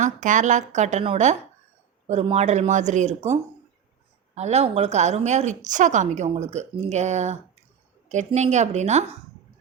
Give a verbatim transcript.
கேரளா காட்டனோட ஒரு மாடல் மாதிரி இருக்கும். நல்லா உங்களுக்கு அருமையாக ரிச்சாக காமிக்கும். உங்களுக்கு நீங்கள் கெட்டினீங்க அப்படின்னா